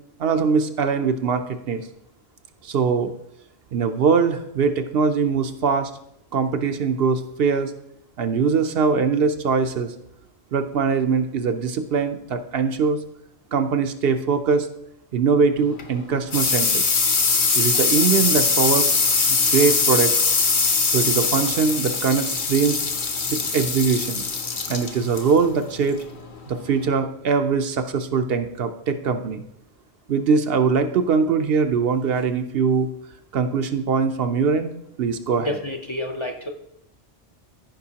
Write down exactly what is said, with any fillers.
and also misaligned with market needs. So, in a world where technology moves fast, competition grows fierce, and users have endless choices, product management is a discipline that ensures companies stay focused, innovative, and customer centric. It is the engine that powers great products. So, it is a function that connects dreams with execution, and it is a role that shapes the future of every successful tech, co- tech company. With this, I would like to conclude here. Do you want to add any few conclusion points from your end? Please go ahead. Definitely, I would like to.